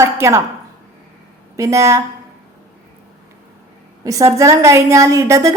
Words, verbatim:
വയ്ക്കണം. പിന്നെ വിസർജനം കഴിഞ്ഞാൽ ഇടത്